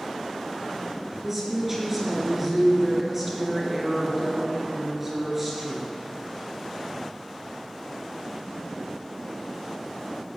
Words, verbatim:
This features have resumed their customary era of doubling and reserve streak.